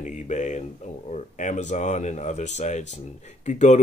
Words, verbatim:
eBay and or Amazon and other sites, and you could go to